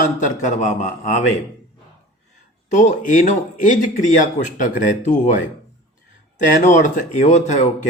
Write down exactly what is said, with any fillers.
અંતર કરવામાં આવે તો એનો એ જ ક્રિયા કોષ્ટક રહેતું હોય તો એનો અર્થ એવો થયો કે